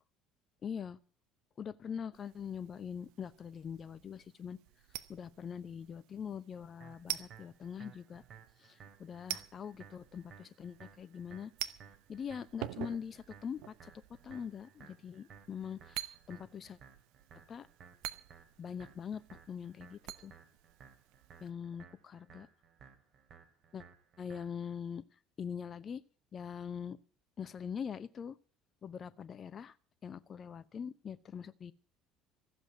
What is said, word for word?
Iya, udah pernah kan nyobain nggak keliling Jawa juga sih, cuman udah pernah di Jawa Timur, Jawa Barat, Jawa Tengah juga udah tahu gitu tempat wisatanya kayak gimana. Jadi ya nggak cuman di satu tempat, satu kota enggak. Jadi memang tempat wisata banyak banget oknum yang kayak gitu tuh, yang nekuk harga. Nah, nah, yang ininya lagi, yang ngeselinnya ya itu beberapa daerah yang aku lewatin ya termasuk di